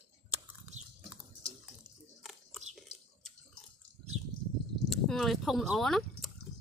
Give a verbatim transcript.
Thông nó lắm.